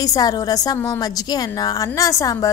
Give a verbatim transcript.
ಸಾರು, ರಸಮ್ಮು, ಮಜ್ಜಿಗೆ ಅನ್ನ, ಅನ್ನ ಸಾಂಬಾರು